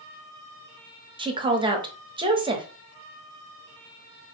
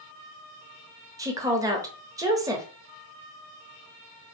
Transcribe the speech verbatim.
She called out, "Joseph!"